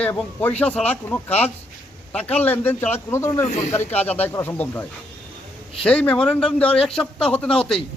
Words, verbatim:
এবং পয়সা ছাড়া কোনো কাজ, টাকার লেনদেন ছাড়া কোনো ধরনের সরকারি কাজ আদায় করা সম্ভব নয়। সেই মেমোরেন্ডাম দেওয়ার এক সপ্তাহ হতে না হতেই